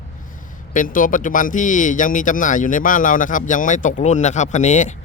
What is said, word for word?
เป็นตัวปัจจุบันที่ยังมีจำหน่ายอยู่ในบ้านเรานะครับยังไม่ตกรุ่นนะครับคันนี้